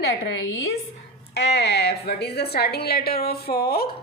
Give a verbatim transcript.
letter is F. What is the starting letter of fog?